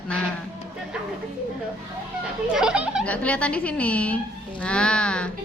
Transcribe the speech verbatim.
Nah, nggak kelihatan di sini. Nah.